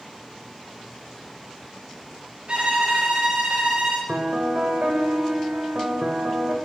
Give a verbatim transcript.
(no speech)